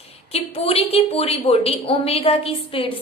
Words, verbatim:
कि पूरी की पूरी बॉडी ओमेगा की स्पीड